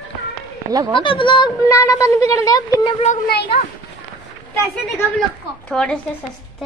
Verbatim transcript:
अबे ब्लॉग बनाना बंद भी कर दे, अब कितने ब्लॉग बनाएगा? पैसे देगा ब्लॉग को थोड़े से सस्ते।